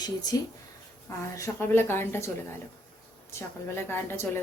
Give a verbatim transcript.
বসিয়েছি আর সকালবেলা কারেন্টটা চলে গেল সকালবেলা কারেন্টটা চলে